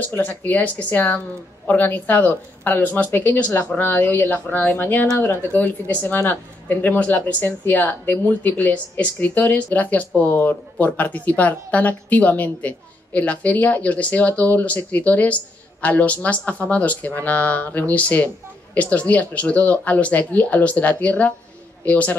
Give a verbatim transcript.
con las actividades que se han organizado para los más pequeños en la jornada de hoy y en la jornada de mañana. Durante todo el fin de semana tendremos la presencia de múltiples escritores. Gracias por, por participar tan activamente en la feria y os deseo a todos los escritores, a los más afamados que van a reunirse estos días, pero sobre todo a los de aquí, a los de la tierra, eh, os